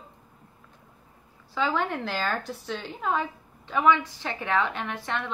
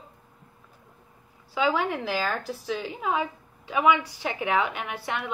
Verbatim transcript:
So I went in there just to, you know, I, I wanted to check it out, and it sounded